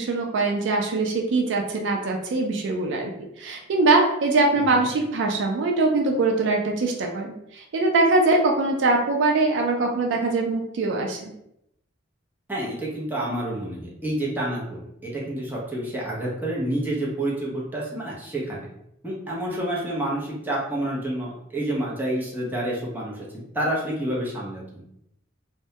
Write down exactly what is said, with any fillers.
বিশ্লেষণও করেন যে আসলে সে কি চাচ্ছে না চাচ্ছে এই বিষয়গুলো আরকি। কিংবা এই যে আপনার মানসিক ভারসাম্য এটাও কিন্তু গড়ে তোলার একটা চেষ্টা করেন। এতে দেখা যায় কখনো চাপও বাড়ে আবার কখনো দেখা যায় মুক্তিও আসে। হ্যাঁ, এটা কিন্তু আমারও মনে হয়। এই যে টানাপোড়েন, এটা কিন্তু সবচেয়ে বেশি আঘাত করে নিজের যে পরিচয়বোধটা আছে না সেখানে। উম এমন সময় আসলে মানসিক চাপ কমানোর জন্য এই যে মা যাই যারা এসব মানুষ আছেন, তারা আসলে কিভাবে সামলে ওঠেন?